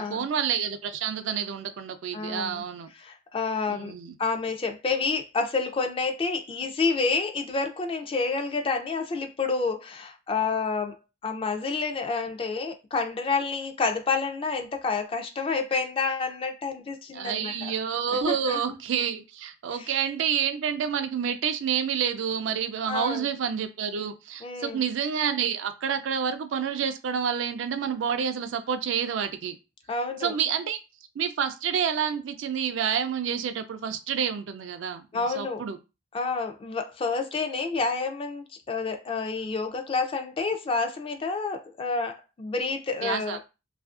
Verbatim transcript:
ఆ ఫోను వల్లే గదా! ప్రశాంతతనేది ఉండకుండా ఆ! పోయిద్ది. ఆ! అవును. ఆహ్, హ్మ్. ఆమె చెప్పేవి అసలు కొన్నైతే ఈజీ వే. ఇదివరకు నేను చేయగలిగేదాన్ని. అసలిప్పుడు ఆహ్, ఆ మజిల్‌ని అంటే కండరాల్ని కదపాలన్నా ఎంత క కష్టమైపోయిందా అన్నట్టు అనిపించిందనమాట. అయ్యో! ఓకే. ఓకే. అంటే ఏంటంటే మనకి మెడిటేషన్ ఏమీ లేదు. మరి బ ఆ! హౌస్ వైఫ్ అని జెప్పారు. సో, హ్మ్. నిజంగానే అక్కడక్కడ వరకు పనులు చేసుకోవడం వల్ల ఏంటంటే మన బాడీ అసలు సపోర్ట్ చేయదు వాటికి. సో, అవును. మీ అంటే మీ ఫస్ట్ డే ఎలా అనిపిచ్చింది? ఈ వ్యాయామం జేసేటప్పుడు ఫస్ట్ డే ఉంటుంది గదా! సో, అవును. అప్పుడు? ఆ! వ ఫస్ట్ డేనే వ్యాయామం చ్ అదే ఆహ్, ఈ యోగా క్లాస్ అంటే శ్వాస మీద ఆహ్, బ్రీత్ ధ్యాస. ఆహ్,